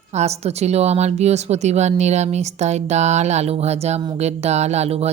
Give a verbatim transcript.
আজ তো ছিল আমার বৃহস্পতিবার নিরামিষ, তাই ডাল, আলু ভাজা, মুগের ডাল, আলু ভাজা